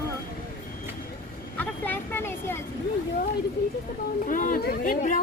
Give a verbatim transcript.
అక్కడ flat pan వేసేయాల్సింది. అయ్యో ఇది పీసెస్ బాగుంది.